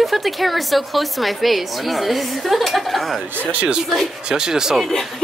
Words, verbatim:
You put the camera so close to my face. Why Jesus. God, see how she just, like, see how she just so